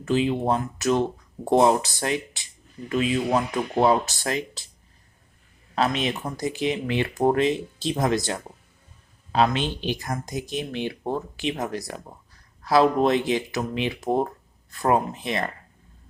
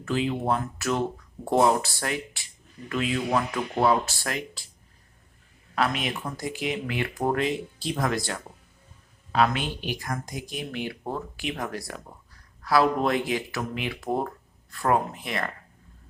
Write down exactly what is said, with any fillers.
Do you want to go outside? Do you want to go outside? আমি এখন থেকে মিরপুরে কিভাবে যাব? আমি এখান থেকে মিরপুর কিভাবে যাব? How do I get to Mirpur from here?